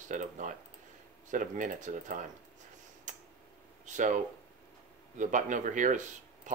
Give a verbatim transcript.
instead of not instead of minutes at a time. So the button over here is